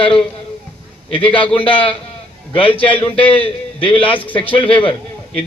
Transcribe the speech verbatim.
ఇది కాకుండా girl child ఉంటే they will ask sexual favour.